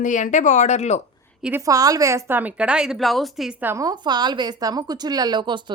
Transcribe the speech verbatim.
అంటే బార్డర్లో ఇది ఫాల్ వేస్తాము, ఇక్కడ ఇది బ్లౌజ్ తీస్తాము, ఫాల్ వేస్తాము, కుచ్చుళ్ళలోకి వస్తుంది.